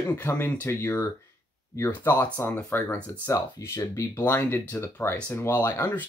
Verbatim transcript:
shouldn't come into your your thoughts on the fragrance itself. You should be blinded to the price. And while I understand